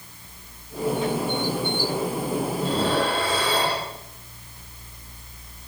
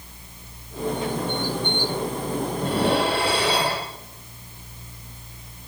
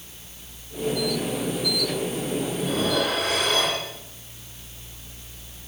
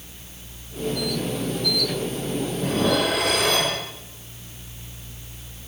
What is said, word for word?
(no speech)